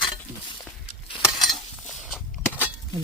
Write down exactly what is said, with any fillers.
(no speech)